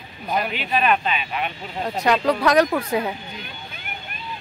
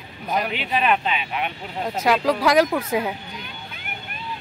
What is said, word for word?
सभी का रहता है भागलपुर। अच्छा, आप लोग भागलपुर से हैं?